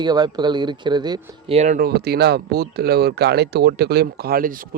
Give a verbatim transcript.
அதிக வாய்ப்புகள் இருக்கிறது. ஏனென்று பார்த்தீங்கன்னா பூத்தில் இருக்க அனைத்து ஓட்டுகளையும் காலேஜ் ஸ்கூல்